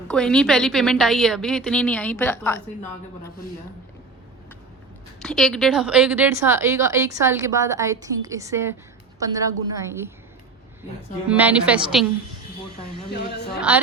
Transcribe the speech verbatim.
कोई नहीं, पहली पेमेंट आई है अभी, इतनी नहीं आई पर एक डेढ़ एक डेढ़ साल एक एक साल के बाद आई थिंक इससे पंद्रह गुना आएगी। मैनिफेस्टिंग। अरे